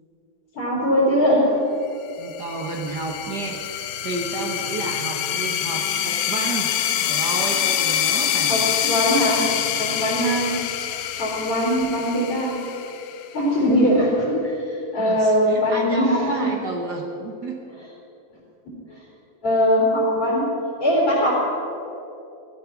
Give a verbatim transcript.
Sao thua chứ? Tàu hình học nha. Thì tao nghĩ là học đi học học văn. Rồi cô đừng nhớ thành học văn ha. Học văn ha. Học văn văn gì ta? Văn chủ nghĩa. Ờ, ba nhầm không có hai từ à. Ờ, học văn. Ê, bạn học